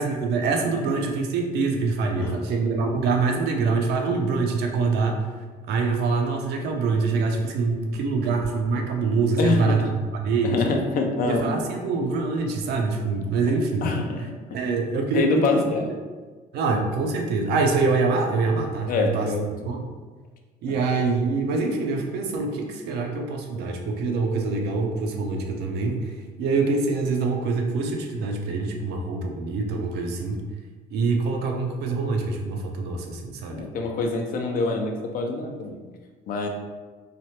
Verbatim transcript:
Essa do brunch eu tenho certeza que ele faria, Nossa, sabe? tinha que levar Um um. lugar mais integral. A gente falava, vamos no brunch, te acordar. Aí ele falar, nossa, onde é que é o brunch? Eu chegar, tipo assim, que lugar assim, mais cabuloso, assim, as baratas na parede. E eu falar assim, pô, brunch, sabe? Tipo, mas enfim. É, eu queria Rei do muito. pastel. Ah, com certeza. Ah, isso aí eu ia amar, eu ia amar, tá? É, Passa, eu- muito bom. E aí, mas enfim, eu fico pensando, o que que será que eu posso dar? Tipo, eu queria dar uma coisa legal, que fosse romântica também. E aí eu pensei, às vezes, dar uma coisa que fosse utilidade pra ele, tipo uma roupa bonita, alguma coisa assim. E colocar alguma coisa romântica, tipo uma foto nossa, assim, sabe? tem uma coisinha que você não deu ainda que você pode dar pra mim. Mas